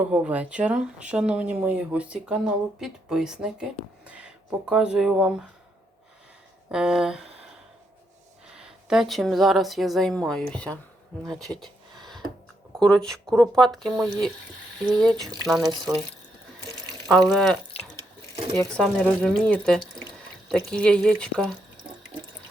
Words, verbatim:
Доброго вечора, шановні мої гості каналу, підписники. Показую вам е, те, чим зараз я займаюся. Значить, куроч, куропатки мої яєчок нанесли. Але, як самі розумієте, такі яєчка